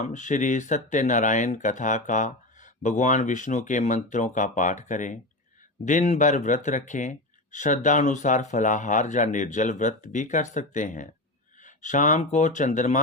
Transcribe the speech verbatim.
श्री सत्यनारायण कथा का, भगवान विष्णु के मंत्रों का पाठ करें। दिन भर व्रत रखें। श्रद्धा अनुसार फलाहार या निर्जल व्रत भी कर सकते हैं। शाम को चंद्रमा